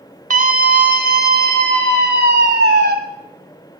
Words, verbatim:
(no speech)